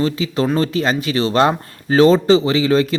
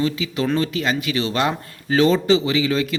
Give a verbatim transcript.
നൂറ്റി തൊണ്ണൂറ്റി അഞ്ച് രൂപ. ലോട്ട് ഒരു കിലോയ്ക്ക്